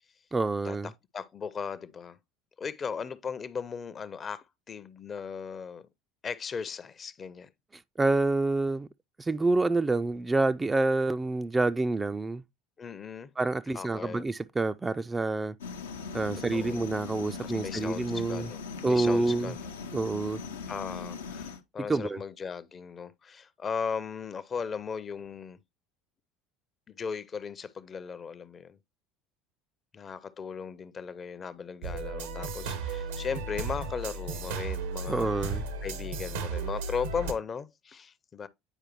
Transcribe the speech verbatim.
Oo. tatak-takbo ka, 'di ba? O ikaw, ano pang iba mong ano, active na exercise, ganyan? Um, siguro ano lang, joggi um, jogging lang. Mm, Parang at least okey. nakakapag-isip ka para sa, ah, sarili mo, Totoo. nakakausap mo Ta's yung may sarili sounds ka mo. 'no, may sounds ka Oo, 'no? oo. Ah, parang Ikaw sarap ba? mag-jogging 'no? Um, ako alam mo yung joy ko rin sa paglalaro, alam mo yun? Nakakatulong din talaga yun habang naglalaro tapos siyempre yung mga kalaro mo rin, mga Oo. kaibigan mo rin, mga tropa mo 'no, 'di ba?